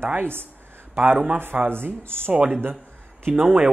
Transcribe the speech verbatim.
para uma fase sólida, que não é